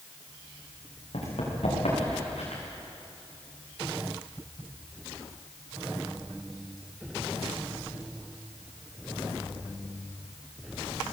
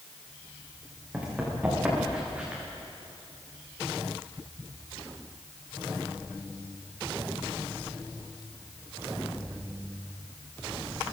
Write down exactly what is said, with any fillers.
(no speech)